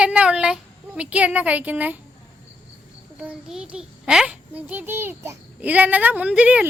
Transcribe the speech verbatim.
എന്നാ ഉള്ളേ? മിക്ക എന്നാ കഴിക്കുന്നേ? ഏ ഇതെന്നതാ? മുന്തിരി അല്ലേ?